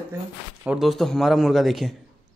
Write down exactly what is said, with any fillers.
और दोस्तों हमारा मुर्गा देखिए,